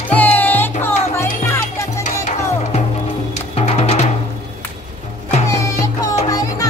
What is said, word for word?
देखो भैया देखो देखो भाई ना